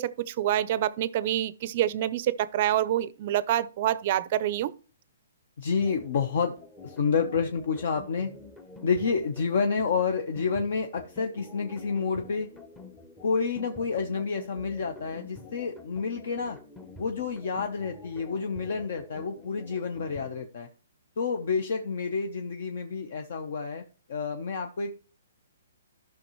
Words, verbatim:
ऐसा कुछ हुआ है जब आपने कभी किसी अजनबी से टकराया और वो मुलाकात बहुत यादगार रही हो? जी, बहुत सुंदर प्रश्न पूछा आपने। देखिए, जीवन है और जीवन में अक्सर किसी न किसी मोड़ पे कोई ना कोई अजनबी ऐसा मिल जाता है जिससे मिल के ना वो जो याद रहती है, वो जो मिलन रहता है, वो पूरे जीवन भर याद रहता है। तो बेशक मेरे ज़िंदगी में भी ऐसा हुआ है। अ, मैं आपको एक